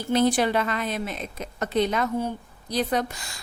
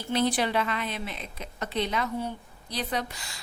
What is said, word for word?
नहीं चल रहा है, मैं अकेला हूँ, ये सब